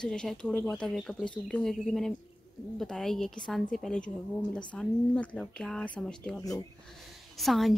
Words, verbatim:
सोचा शायद थोड़े बहुत अब कपड़े सूख गए होंगे, क्योंकि मैंने बताया ही है कि सांझ से पहले जो है वो मतलब सांझ मतलब क्या समझते हो आप लोग, सांझ